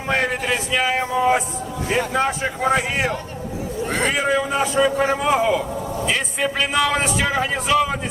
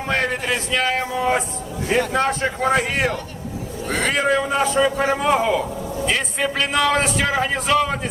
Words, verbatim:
Ми відрізняємось від наших ворогів вірою в нашу перемогу, дисциплінованістю, організованістю.